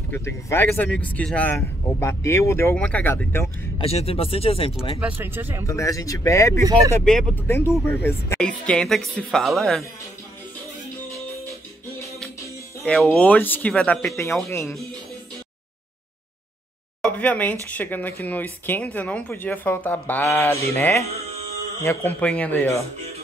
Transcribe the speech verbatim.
Porque eu tenho vários amigos que já ou bateu ou deu alguma cagada. Então a gente tem bastante exemplo, né? Bastante exemplo. Então daí a gente bebe e volta bêbado dentro do Uber mesmo. É esquenta que se fala. É hoje que vai dar P T em alguém. Obviamente que chegando aqui no esquenta não podia faltar Bali, né? Me acompanhando aí, ó.